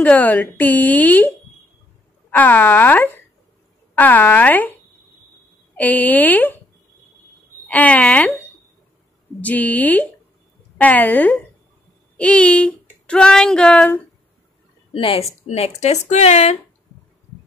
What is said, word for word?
T R I A N G L E, triangle. Next, next is square.